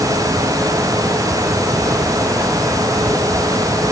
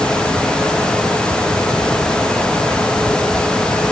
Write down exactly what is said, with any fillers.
(no speech)